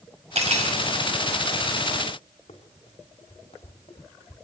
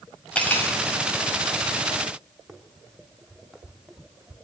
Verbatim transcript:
(no speech)